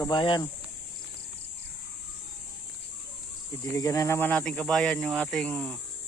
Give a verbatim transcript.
Kabayan, idiligan na naman natin kabayan yung ating